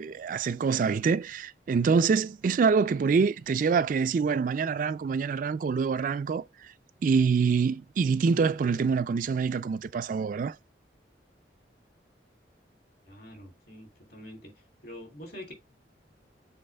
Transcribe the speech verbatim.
hacer cosas, ¿viste? Entonces, eso es algo que por ahí te lleva a que decir, bueno, mañana arranco, mañana arranco, o luego arranco, y, y distinto es por el tema de una condición médica como te pasa a vos, ¿verdad? Claro, sí, totalmente. Pero vos sabés que